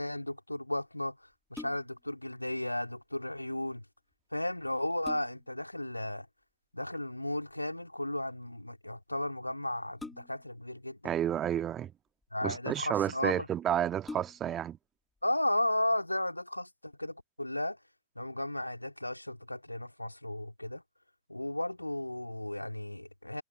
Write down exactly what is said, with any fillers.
دكتور باطنة، مش عارف دكتور جلدية، دكتور عيون. فاهم؟ لو هو انت داخل داخل المول كامل كله عن يعتبر مجمع دكاترة كبير جدا، ايوه ايوه ايوه، عيادات مستشفى بس خاصة. تبقى عيادات خاصة يعني. اه اه اه زي عيادات خاصة كده كلها. ده مجمع عيادات لأشهر الدكاترة هنا في مصر وكده. وبرضو يعني